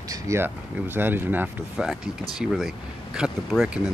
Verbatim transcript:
Yeah, it was added in after the fact. You can see where they cut the brick and then